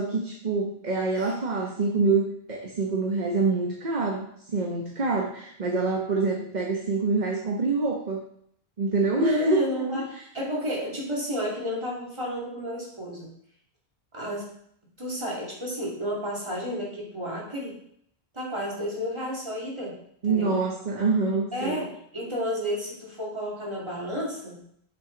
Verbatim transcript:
que, tipo, é, aí ela fala, cinco mil, é, cinco mil reais é muito caro. Sim, é muito caro. Mas ela, por exemplo, pega cinco mil reais e compra em roupa. Entendeu? Não, não dá. É porque, tipo assim, ó, é que nem eu tava falando com meu esposo. As, tu sai, tipo assim, uma passagem daqui pro Acre tá quase dois mil reais só ida, entendeu? Nossa, aham, sim. É, então às vezes se tu for colocar na balança.